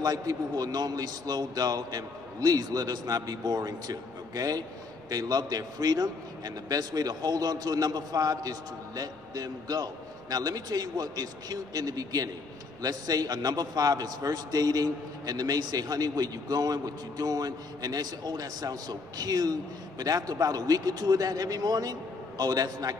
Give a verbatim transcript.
Like people who are normally slow, dull, and please let us not be boring too, okay? They love their freedom, and the best way to hold on to a number five is to let them go. Now, let me tell you what is cute in the beginning. Let's say a number five is first dating, and they may say, honey, where you going, what you doing? And they say, oh, that sounds so cute. But after about a week or two of that every morning, oh, that's not